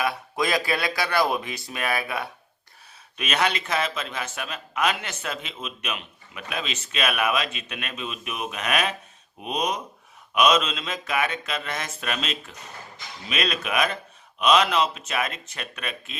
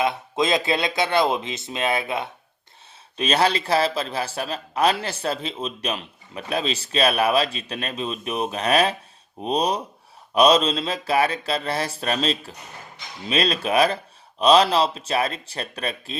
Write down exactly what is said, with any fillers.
कोई अकेले कर रहा है वो भी इसमें आएगा। तो यहाँ लिखा है परिभाषा में अन्य सभी उद्यम, मतलब इसके अलावा जितने भी उद्योग हैं वो और उनमें कार्य कर रहे श्रमिक मिलकर अनौपचारिक क्षेत्र की